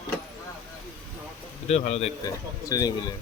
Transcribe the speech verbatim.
এটাও ভালো দেখতে, ট্রেনিং হুইলের।